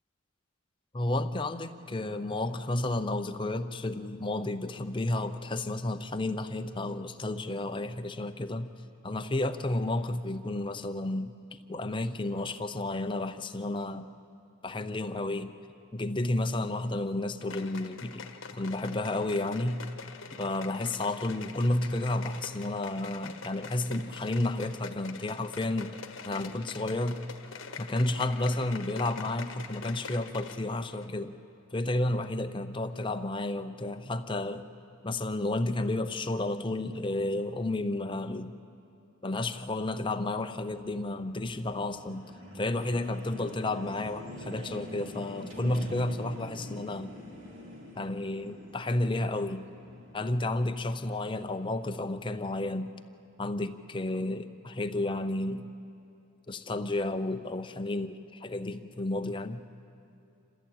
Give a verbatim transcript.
هو انت عندك مواقف مثلا او ذكريات في الماضي بتحبيها او بتحسي مثلا بحنين ناحيتها او نوستالجيا او اي حاجه شبه كده؟ انا في اكتر من موقف بيكون مثلا واماكن واشخاص معينه بحس ان انا بحن ليهم قوي. جدتي مثلا واحده من الناس دول اللي كنت بحبها قوي يعني. فبحس على طول كل ما افتكرها بحس ان انا يعني بحس ان حنين ناحيتها. كانت هي حرفيا انا لما كنت صغير ما كانش حد مثلا بيلعب معايا بحكم ما كانش فيه أطفال كتير عشرة كده. فهي تقريبا الوحيدة اللي كانت بتقعد تلعب معايا وبتاع. حتى مثلا والدي كان بيبقى في الشغل على طول، آه، أمي ما ملهاش في حوار إنها تلعب معايا والحاجات دي ما بتجيش في دماغها أصلا. فهي الوحيدة اللي كانت بتفضل تلعب معايا وحاجات شبه كده. فكل ما أفتكرها بصراحة بحس إن أنا يعني بحن ليها قوي. هل أنت عندك شخص معين أو موقف أو مكان معين عندك آه، ناحيته يعني نوستالجيا أو أو حنين الحاجات دي في الماضي يعني؟